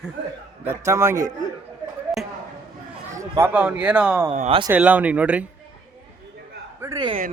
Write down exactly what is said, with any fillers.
ಗಚ್ಚಮ್ಮಂಗಿ ಪಾಪ ಅವ್ನಿಗೇನೋ ಆಸೆ ಇಲ್ಲ ಅವ್ನಿಗೆ ನೋಡ್ರಿ ಬಿಡ್ರಿ.